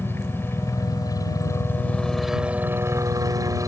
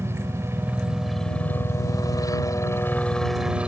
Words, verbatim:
(no speech)